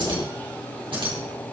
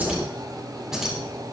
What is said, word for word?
(no speech)